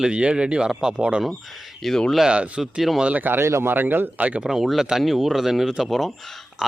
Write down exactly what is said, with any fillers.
இது ஏழு அடி வரப்பாக போடணும். இது உள்ளே சுற்றிலும் முதல்ல கரையில் மரங்கள், அதுக்கப்புறம் உள்ளே தண்ணி ஊறுறதை நிறுத்த போகிறோம்.